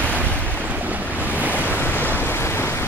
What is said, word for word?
(no speech)